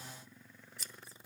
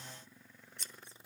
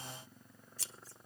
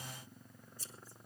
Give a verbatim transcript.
(no speech)